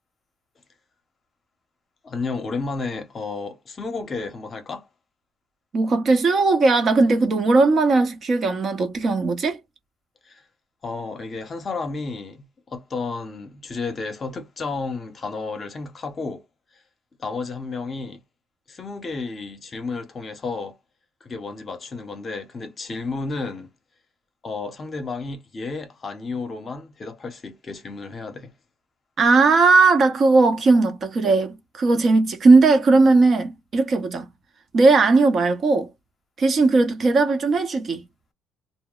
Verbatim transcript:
안녕, 오랜만에 어 스무고개 한번 할까? 뭐 갑자기 스무고개야. 나 근데 그 너무 오랜만에 해서 기억이 안 나는데 어떻게 하는 거지? 어 이게 한 사람이 어떤 주제에 대해서 특정 단어를 생각하고 나머지 한 명이 스무 개의 질문을 통해서 그게 뭔지 맞추는 건데, 근데 질문은 어 상대방이 예, 아니요로만 대답할 수 있게 질문을 해야 돼. 아, 나 그거 기억났다. 그래. 그거 재밌지. 근데 그러면은 이렇게 해보자. 네, 아니요 말고 대신 그래도 대답을 좀 해주기.